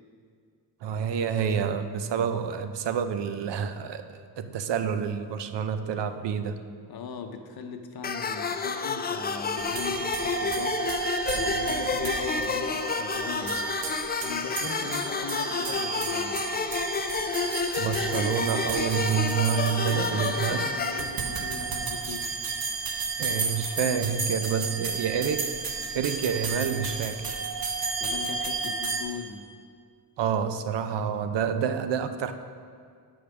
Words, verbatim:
هي هي بسبب بسبب ال- التسلل اللي برشلونة بتلعب بيه ده. اه بتخلي فعلا، عارف انت زي فكرة بالظبط اللي برشلونة عملت كده في برشلونة. وبرشلونة كمان اول مرة تلعب برشلونة. برشلونة أول مرة تلعب الإنتر. إيه، مش فاكر، بس يا إيريك إيريك يا يامال، مش فاكر. يامال كان حتة جون. اه الصراحة هو ده ده ده أكتر